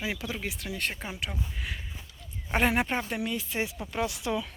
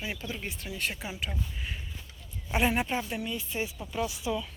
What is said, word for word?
pewnie po drugiej stronie się kończą. Ale naprawdę miejsce jest po prostu